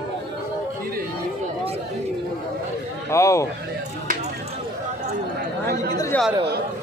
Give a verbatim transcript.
आओ किधर जा रहे हो?